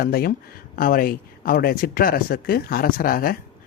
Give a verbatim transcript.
தந்தையும் அவரை அவருடைய சிற்றரசுக்கு அரசராக